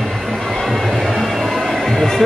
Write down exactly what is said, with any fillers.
Você